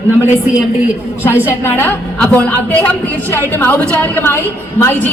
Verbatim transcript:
നമ്മുടെ C M D ഷൈജേട്ടനാണ്. അപ്പോൾ അദ്ദേഹം തീർച്ചയായിട്ടും ഔപചാരികമായി മൈ ജി